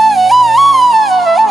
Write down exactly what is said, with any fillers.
(no speech)